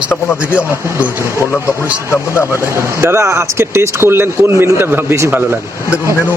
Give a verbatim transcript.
স্থাপনা থেকে আমার খুব হয়েছিল করলাম তখনই সিদ্ধান্ত নিয়ে আমরা এটাই। দাদা আজকে টেস্ট করলেন, কোন মেনুটা বেশি ভালো লাগে? দেখুন মেনু